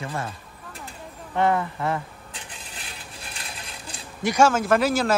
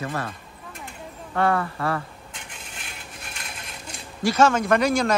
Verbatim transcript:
行吧？啊啊！你看吧，你反正你来。